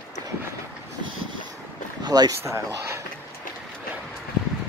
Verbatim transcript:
lifestyle.